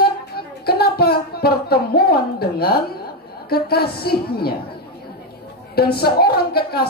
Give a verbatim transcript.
Kenapa? Pertemuan dengan kekasihnya. Dan seorang kekasih